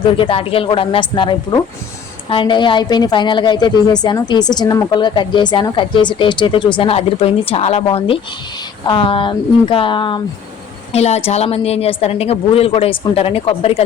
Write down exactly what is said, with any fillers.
దొరికే తాటికాయలు కూడా అమ్మేస్తున్నారు ఇప్పుడు. అండ్ అయిపోయింది, ఫైనల్గా అయితే తీసేసాను. తీసి చిన్న ముక్కలుగా కట్ చేశాను. కట్ చేసి టేస్ట్ అయితే చూసాను, అదిరిపోయింది, చాలా బాగుంది. ఇంకా ఇలా చాలామంది ఏం చేస్తారంటే ఇంకా బూరెలు కూడా వేసుకుంటారండి. కొబ్బరి